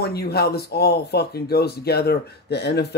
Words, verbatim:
you how this all fucking goes together. The N F L